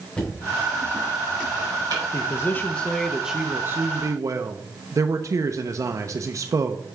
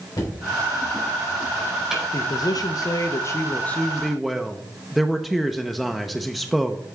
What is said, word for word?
The physicians say that she will soon be well. There were tears in his eyes as he spoke.